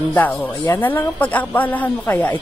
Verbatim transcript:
Tanda, o. Yan na lang ang pag-akbalahan mo kaya.